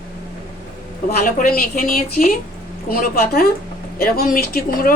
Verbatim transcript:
ভালো করে মেখে নিয়েছি কুমড়ো পাতা। এরকম মিষ্টি কুমড়ো